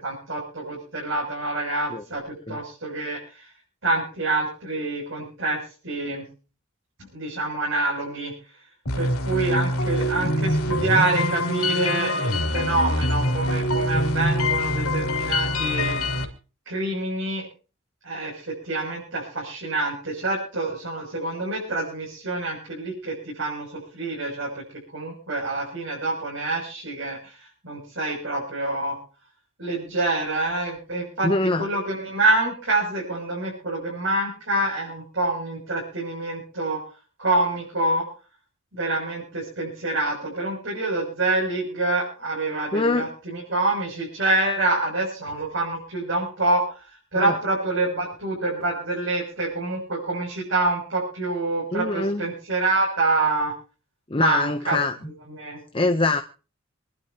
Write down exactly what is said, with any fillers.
ottantotto coltellate una ragazza, piuttosto che tanti altri contesti, diciamo, analoghi, per cui anche, anche studiare, capire il fenomeno, come, come avvengono determinati crimini, è effettivamente affascinante. Certo, sono secondo me trasmissioni anche lì che ti fanno soffrire, cioè perché comunque alla fine dopo ne esci che non sei proprio leggera, eh? E infatti Mm. quello che mi manca, secondo me quello che manca è un po' un intrattenimento comico veramente spensierato. Per un periodo Zelig aveva degli Mm. ottimi comici, c'era, adesso non lo fanno più da un po', però Ah. proprio le battute, barzellette, comunque comicità un po' più proprio Mhm. spensierata manca, Manca, secondo me. esatto.